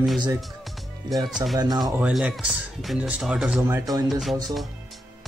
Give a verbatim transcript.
Music, you get Savanna, O L X. You can just order Zomato in this also.